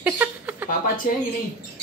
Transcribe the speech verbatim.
पापा अच्छे हैं कि नहीं?